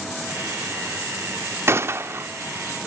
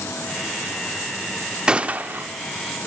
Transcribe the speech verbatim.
(no speech)